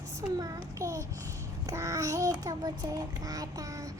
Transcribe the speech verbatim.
Sumake kahit sa butcher kata